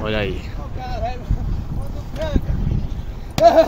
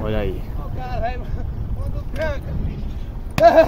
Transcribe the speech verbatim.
Olha aí.